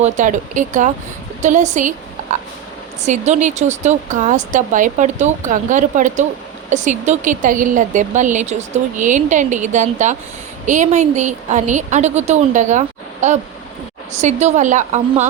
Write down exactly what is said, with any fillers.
పోతాడు. ఇక తులసి సిద్ధుని చూస్తూ కాస్త భయపడుతూ కంగారు పడుతూ సిద్ధుకి తగిలిన దెబ్బల్ని చూస్తూ ఏంటండి ఇదంతా, ఏమైంది అని అడుగుతూ ఉండగా సిద్ధు వల్ల అమ్మ